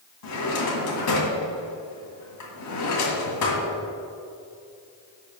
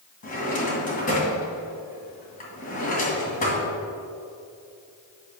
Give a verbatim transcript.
(no speech)